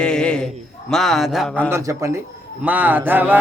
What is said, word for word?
మాధవ అందరూ చెప్పండి మాధవ